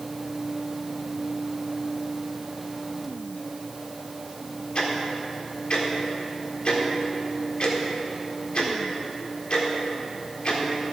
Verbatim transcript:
(no speech)